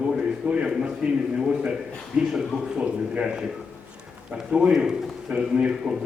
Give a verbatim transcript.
Історія, в нас в фільмі знялося більше двохсот незрячих акторів, серед них